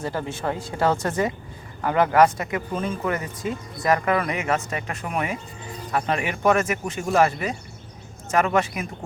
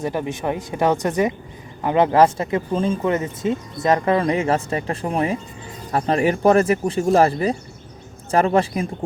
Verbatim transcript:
যেটা বিষয় সেটা হচ্ছে যে আমরা গাছটাকে প্রুনিং করে দিচ্ছি, যার কারণে এই গাছটা একটা সময়ে আপনার এরপরে যে কুশিগুলো আসবে চারপাশে কিন্তু